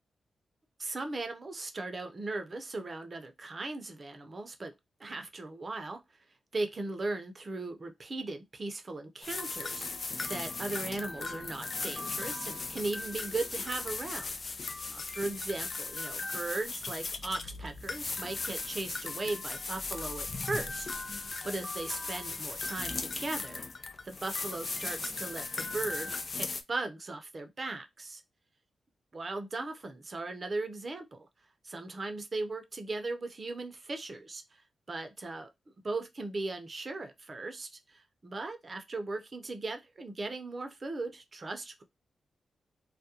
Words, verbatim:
Some animals start out nervous around other kinds of animals, but after a while, they can learn through repeated peaceful encounters that other animals are not dangerous and can even be good to have around. Uh, for example, you know, birds like oxpeckers might get chased away by buffalo at first, but as they spend more time together, the buffalo starts to let the bird pick bugs off their backs. Wild dolphins are another example. Sometimes they work together with human fishers, but uh, both can be unsure at first. But after working together and getting more food, trust